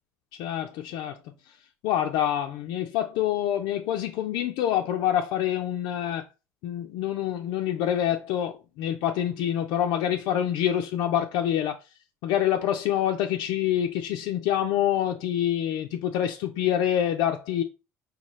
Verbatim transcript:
Certo, certo. Guarda, mi hai fatto mi hai quasi convinto a provare a fare un mhmm, non un non il brevetto né il patentino, però magari fare un giro su una barca a vela. Magari la prossima volta che ci che ci sentiamo ti ti potrei stupire e darti